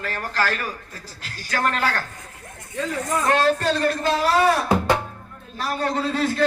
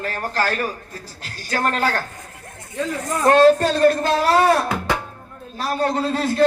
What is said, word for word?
ఏమో కాయలు ఇచ్చామని ఎలాగా పెళ్ళి కొడుకు బావా నా మొగుడు తీసుకెళ్ళి